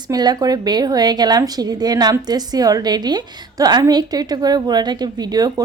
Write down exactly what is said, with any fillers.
বিসমিল্লাহ করে বের হয়ে গেলাম, সিঁড়ি দিয়ে নামতেছি অলরেডি। তো আমি একটু একটু করে বুড়াটাকে ভিডিও